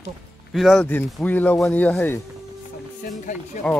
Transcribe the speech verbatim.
Bilal din pui lawania hei. Sen khai oh